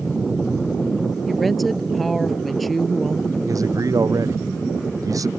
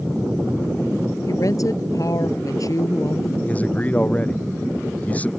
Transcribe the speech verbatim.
He rented the power from a Jew who owned the He has agreed already. You